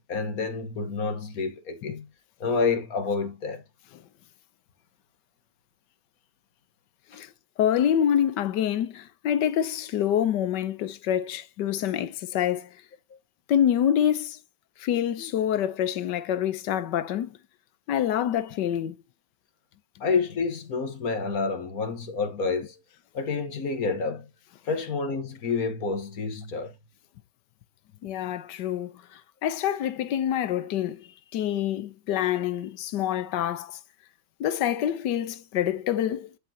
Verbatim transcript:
and then could not sleep again. Now I avoid that. Early morning again, I take a slow moment to stretch, do some exercise. The new days feel so refreshing, like a restart button. I love that feeling. I usually snooze my alarm once or twice, but eventually get up. Fresh mornings give a positive start. Yeah, true. I start repeating my routine tea, planning, small tasks. The cycle feels predictable.